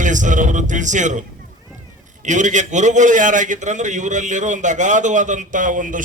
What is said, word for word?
Sir ಅವರು ತಿಳಿಸಿದ್ರು. ಇವರಿಗೆ ಗುರುಗಳು ಯಾರಾಗಿದ್ರು ಅಂದ್ರೆ ಇವರಲ್ಲಿರೋ ಒಂದು ಅಗಾಧವಾದಂತ ಒಂದು